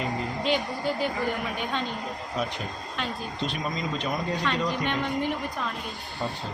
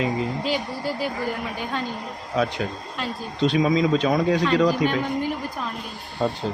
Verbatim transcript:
ਦੇਬੂ ਤੇ ਦੇਬੂ ਦੇ ਮੁੰਡੇ ਹਨੀ। ਅੱਛਾ ਜੀ। ਹਾਂਜੀ। ਤੁਸੀਂ ਮੰਮੀ ਨੂੰ ਬਚਾਉਣ ਗਏ ਸੀ ਕਿਦੋਂ ਹੱਥੀ ਪਏ? ਮੈਂ ਮੰਮੀ ਨੂੰ ਬਚਾਉਣ ਗਈ। ਅੱਛਾ।